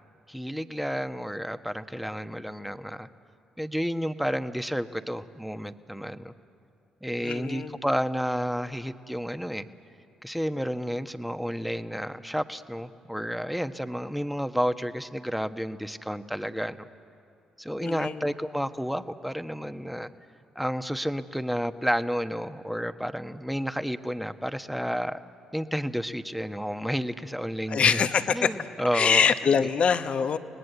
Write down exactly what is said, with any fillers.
hilig lang or, ah, parang kailangan mo lang ng, ah, medyo yun yung parang deserve ko 'to moment naman 'no. Eh, hindi ko Mm, pa nahi-hit yung ano, eh, kasi meron ngayon sa mga online na shops 'no or, ah, ayan sa mga may mga voucher kasi na grabe yung discount talaga 'no. So, mm, inaantay ko makakuha ko para naman na ang susunod ko na plano 'no or parang may nakaipon na para sa Nintendo Switch, ayan kung mahilig ka sa online ay games. Oo, alam kasi na, oo.